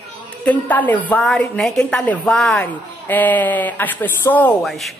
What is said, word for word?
quem tá levar, né, quem tá levar é, as pessoas